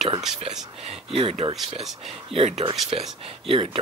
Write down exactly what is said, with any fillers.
Dorks Fest. You're a Dorks Fest. You're a Dorks Fest. You're a Dorks